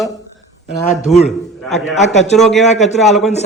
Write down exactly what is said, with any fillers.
આ ધૂળ આ કચરો કેવાય, કચરો આ લોકોને